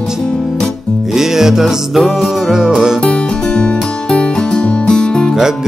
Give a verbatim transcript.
и это здорово, как